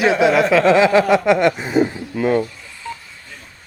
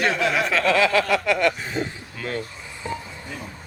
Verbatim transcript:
Teraz. No.